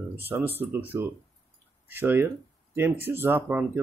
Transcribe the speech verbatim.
sanıştırdık şu şair. Demçi zafran